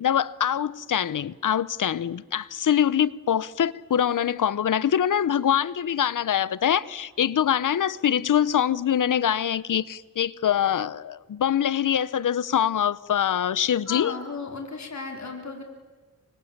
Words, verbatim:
They were outstanding outstanding absolutely perfect पूरा उन्होंने combo बना के फिर उन्होंने भगवान के भी गाना गाया पता है एक दो गाना है ना स्पिरिचुअल सॉन्ग्स भी उन्होंने गाए हैं कि एक अ, बम लहरी ऐसा there's a song of uh, Shiv जी हाँ, वो उनका शायद अ, भग